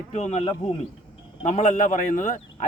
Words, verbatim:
ഏറ്റവും നല്ല ഭൂമി. നമ്മളല്ല പറയുന്നത്,